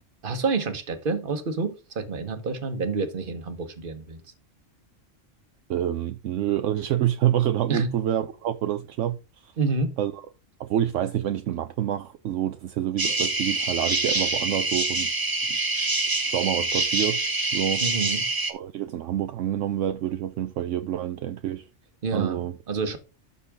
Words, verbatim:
Hast du eigentlich schon Städte ausgesucht, sag ich mal, innerhalb Deutschland, wenn du jetzt nicht in Hamburg studieren willst? Ähm, nö, also ich werde mich einfach in Hamburg bewerben, hoffe, das klappt. Mhm. Also, obwohl ich weiß nicht, wenn ich eine Mappe mache, so, das ist ja sowieso alles digital, lade ich ja immer woanders hoch und schau mal, was passiert. So. Mhm. Aber wenn ich jetzt in Hamburg angenommen werde, würde ich auf jeden Fall hier bleiben, denke ich. Ja, Also, also sch-